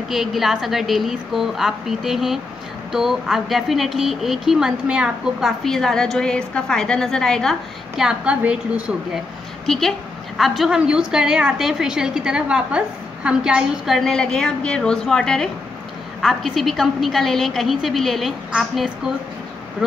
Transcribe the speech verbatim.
कि एक गिलास अगर डेली इसको आप पीते हैं तो आप डेफिनेटली एक ही मंथ में आपको काफ़ी ज़्यादा जो है इसका फ़ायदा नज़र आएगा कि आपका वेट लूज़ हो गया है। ठीक है, अब जो हम यूज़ कर रहे हैं, आते हैं फेशियल की तरफ वापस। हम क्या यूज़ करने लगे हैं अब, ये रोज़ वाटर है, आप किसी भी कंपनी का ले लें, कहीं से भी ले लें, आपने इसको